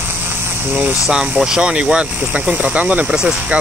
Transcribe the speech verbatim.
Unos zambochón igual, que están contratando a la empresa de